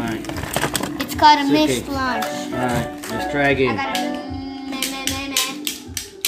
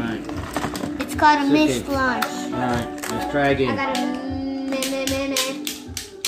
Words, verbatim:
Right. It's called a mixed lunch. Alright, let's try again. I got a